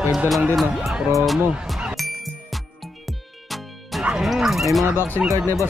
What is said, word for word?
Ganda lang din oh, promo. Hmm, may mga vaccine card na boss.